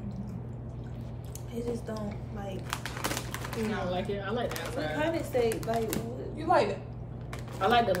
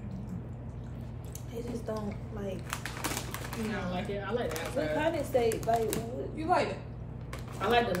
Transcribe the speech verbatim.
They just don't like. You know, I don't like it. I like the outside. Kind of stay like. You like it? I like the